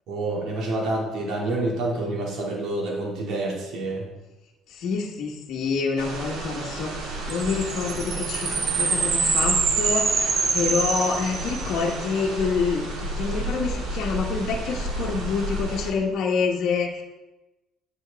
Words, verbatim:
Oh, ne faceva tanti danni, ogni tanto veniva a saperlo dai fonti terzi. Sì, sì, sì, una volta adesso non mi ricordo di preciso che cosa aveva fatto, però eh, ti ricordi quel, non mi ricordo come si chiama, quel vecchio scorbutico che c'era in paese?